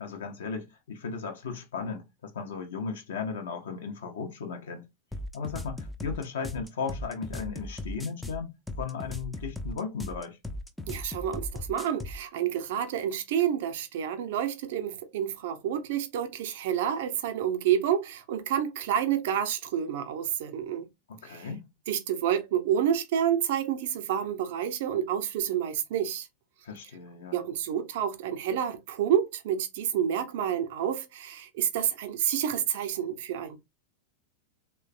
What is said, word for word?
Also ganz ehrlich, ich finde es absolut spannend, dass man so junge Sterne dann auch im Infrarot schon erkennt. Aber sag mal, wie unterscheiden denn Forscher eigentlich einen entstehenden Stern von einem dichten Wolkenbereich? Ja, schauen wir uns das mal an. Ein gerade entstehender Stern leuchtet im Infrarotlicht deutlich heller als seine Umgebung und kann kleine Gasströme aussenden. Okay, Dichte Wolken ohne Stern zeigen diese warmen Bereiche und Ausflüsse meist nicht. verstehe, Ja, ja. und so taucht ein heller Punkt mit diesen Merkmalen auf. Ist das ein sicheres Zeichen für ein